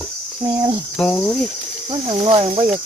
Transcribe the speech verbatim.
แม่นโอ้ยมันหังน้อยมันบ่อยาก